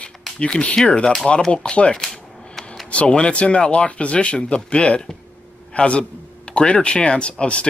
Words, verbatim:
you can hear that audible click. So when it's in that locked position, the bit has a greater chance of staying